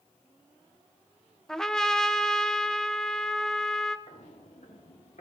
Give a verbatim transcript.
(no speech)